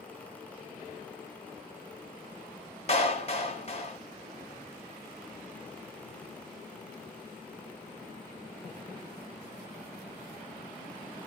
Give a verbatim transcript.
(no speech)